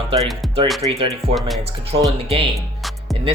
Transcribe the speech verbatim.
thirty, thirty-three, thirty-four minutes controlling the game.